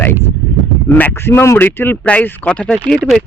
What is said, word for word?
Price. Maximum retail price কথাটা কি এটা